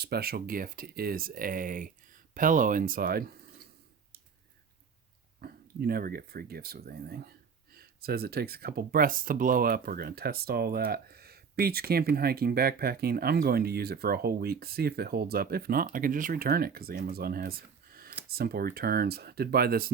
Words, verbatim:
special gift is a pillow inside. You never get free gifts with anything. It says it takes a couple breaths to blow up. We're going to test all that. Beach, camping, hiking, backpacking. I'm going to use it for a whole week, see if it holds up. If not, I can just return it because Amazon has simple returns. I did buy this